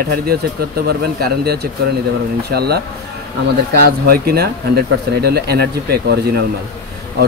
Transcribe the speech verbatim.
Battery দিয়েও check করতে পারবেন, কারেন্ট দিয়েও চেক করে নিতে পারবেন ইনশাআল্লাহ। আমাদের কাজ হয় কিনা হান্ড্রেড পার্সেন্ট। এটা হলো এনার্জি প্যাক অরিজিনাল মাল।